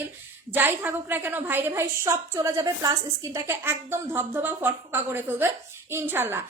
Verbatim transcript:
যাই থাকুক না কেন ভাইরে ভাই সব চলে যাবে, প্লাস স্কিনটাকে একদম ধবধবা ফটফটা করে ফেলবে ইনশাল্লাহ।